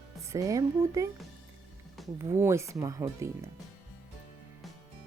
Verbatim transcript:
Це буде восьма година.